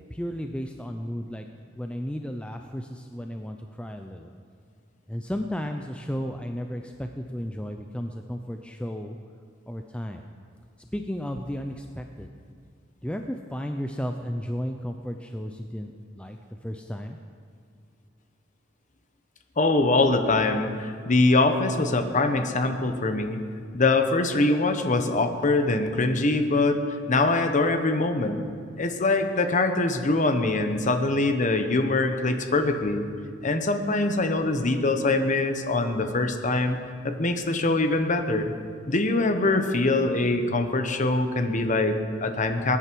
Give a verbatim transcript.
purely based on mood, like when I need a laugh versus when I want to cry a little. And sometimes a show I never expected to enjoy becomes a comfort show over time. Speaking of the unexpected, do you ever find yourself enjoying comfort shows you didn't like the first time? Oh, all the time. The Office was a prime example for me. The first rewatch was awkward and cringy, but now I adore every moment. It's like the characters grew on me and suddenly the humor clicks perfectly. And sometimes I notice details I miss on the first time that makes the show even better. Do you ever feel a comfort show can be like a time capsule?